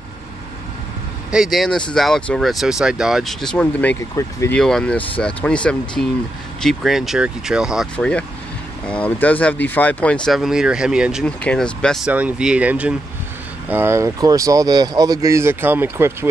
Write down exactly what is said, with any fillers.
Hey Dan, this is Alex over at Southside Dodge. Just wanted to make a quick video on this uh, twenty seventeen Jeep Grand Cherokee Trailhawk for you. Um, it does have the five point seven liter Hemi engine, Canada's best-selling V eight engine. Uh, and of course, all the all the goodies that come equipped with